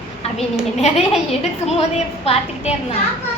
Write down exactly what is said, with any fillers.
அப்படி நீங்கள் நிறைய எடுக்கும் போதே பார்த்துக்கிட்டே இருந்தான்.